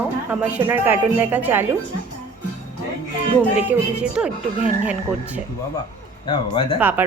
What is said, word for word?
আমার সোনার কার্টুন দেখা চালু। ঘুম থেকে উঠেছে তো একটু ঘ্যান ঘ্যান করছে। পাপার